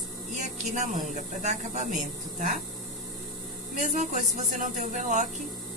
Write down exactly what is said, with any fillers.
e aqui na manga, pra dar acabamento, tá? Mesma coisa, se você não tem overlock,